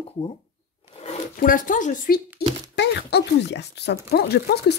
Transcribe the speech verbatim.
beaucoup. Hein. Pour l'instant, je suis hyper enthousiaste. Ça, je pense que ça